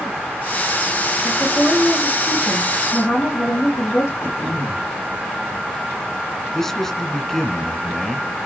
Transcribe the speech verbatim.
This was the beginning of May.